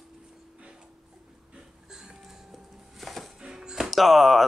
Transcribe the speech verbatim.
Oh,